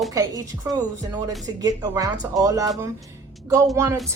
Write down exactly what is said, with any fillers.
okay, each cruise, in order to get around to all of them, go one or